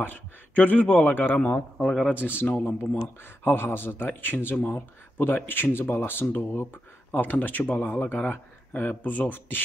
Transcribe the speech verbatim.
var. Gördüğünüz bu alaqara mal, alaqara cinsinə olan bu mal hal-hazırda ikinci mal. Bu da ikinci balasını doğub. Altındakı bala alaqara buzov dişi.